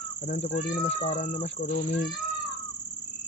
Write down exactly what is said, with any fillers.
अनंत कोटि नमस्कारान् नमस्करोमि।